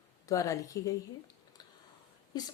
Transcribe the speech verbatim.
द्वारा लिखी गई है।